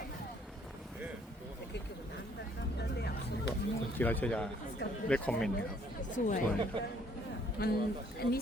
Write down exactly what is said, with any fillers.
ที่เราจะได้คอมเมนต์นะครับสวยมันอันนี้